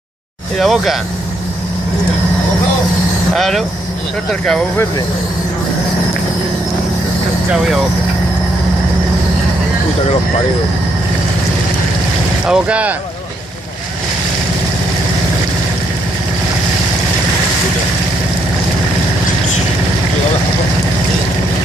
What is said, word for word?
¿Y la boca? Claro, suelta el cabo, verde. El cabo y la boca. Puta que los paridos. La boca.